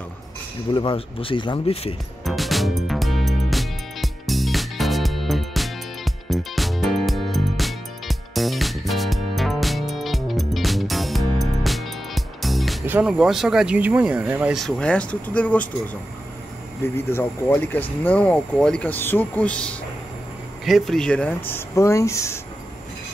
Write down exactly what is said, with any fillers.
Eu vou levar vocês lá no buffet. Eu só não gosto de salgadinho de manhã, né? Mas o resto tudo é gostoso. Ó. Bebidas alcoólicas, não alcoólicas, sucos, refrigerantes, pães.